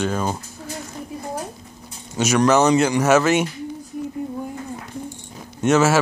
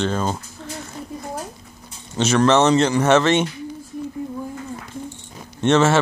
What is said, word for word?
You. Sleepy boy? Is your melon getting heavy? Sleepy boy, you have a heavy